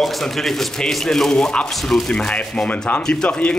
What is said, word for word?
Natürlich das Paisley-Logo absolut im Hype momentan. Gibt auch irgendwie